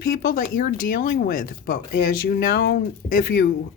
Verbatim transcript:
people that you're dealing with. But as you know, if you